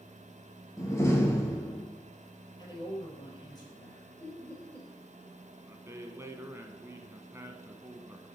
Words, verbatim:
And the older one answered that. A day later, and we have had to hold our